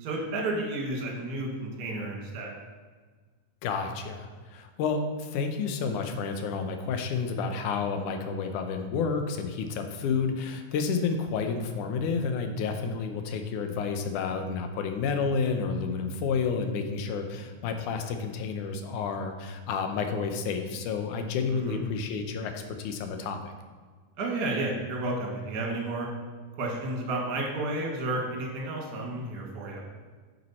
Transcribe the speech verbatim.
So it's better to use a new container instead. Gotcha. Well, thank you so much for answering all my questions about how a microwave oven works and heats up food. This has been quite informative, and I definitely will take your advice about not putting metal in or aluminum foil and making sure my plastic containers are uh, microwave safe. So I genuinely Hmm. appreciate your expertise on the topic. Oh yeah, yeah. You're welcome. If you have any more questions about microwaves or anything else, I'm here for you.